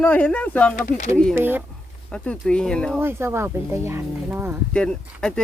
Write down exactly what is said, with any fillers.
เราเห็นทั้งสองกับพี่ตุ้ยเนาะเอาตุ้ยตุ้ยเห็นแล้วโอ้ยสว่าวเป็นตะยานแท้เนาะจนไอ้